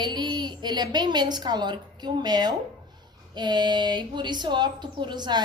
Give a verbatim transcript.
Ele, ele é bem menos calórico que o mel, é, e por isso eu opto por usar